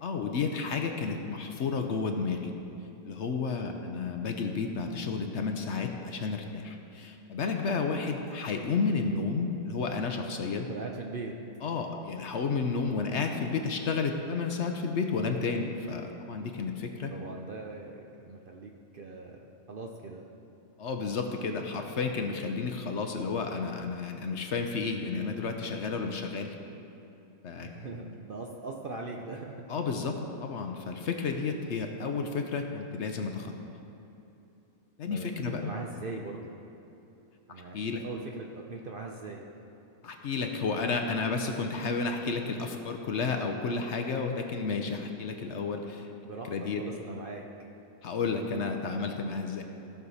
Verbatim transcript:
آه، وديّة حاجة كانت محفورة جوّه دماغي، اللي هو أنا باجي البيت بعد الشغل تمن ساعات عشان أرتاح، ما بالك بقى واحد هيقوم من النوم اللي هو أنا شخصيًا وأنا قاعد في البيت. آه، يعني هاقوم من النوم وأنا قاعد في البيت أشتغل التمن ساعات في البيت وأنام تاني، فطبعًا دي كانت فكرة. طبعًا ده يخلّيك خلاص كده. آه، بالضبط كده، حرفيًا كان مخلّيني خلاص اللي هو أنا أنا أنا مش فاهم في إيه، يعني أنا دلوقتي شغّال والّا مش شغّال؟ ف ده أث أثّر عليك ده. آه بالضبط طبعًا، فالفكرة ديّة هي أول فكرة كنت لازم أتخطاها. تاني طيب فكرة اتأقلمت بقى، معاها إزاي برضه؟ أنا هاحكي شوف أول لك، فكرة اتأقلمت معاها إزاي؟ هاحكي لك، هو أنا أنا بس كنت حابب إن أنا أحكي لك الأفكار كلّها أو كل حاجة، ولكن ماشي هاحكي لك الأول الفكرة براحتك ديّة. خالص أنا معاك. هاقول لك أنا اتعاملت معاها إزاي.